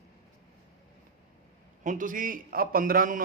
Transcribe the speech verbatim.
ਹੁਣ ਤੁਸੀਂ ਆ ਪੰਦਰਾਂ ਨੂੰ